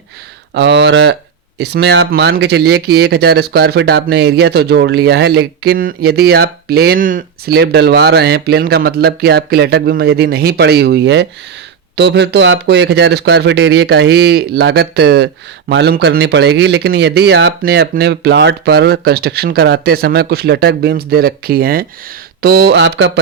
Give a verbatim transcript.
और इसमें आप मान के चलिए कि एक हज़ार स्क्वायर फीट आपने एरिया तो जोड़ लिया है, लेकिन यदि आप प्लेन स्लैब डलवा रहे हैं, प्लेन का मतलब कि आपकी लटक बीम यदि नहीं पड़ी हुई है, तो फिर तो आपको एक हज़ार स्क्वायर फीट एरिया का ही लागत मालूम करनी पड़ेगी। लेकिन यदि आपने अपने प्लाट पर कंस्ट्रक्शन कराते समय कुछ लटक बीम्स दे रखी हैं तो आपका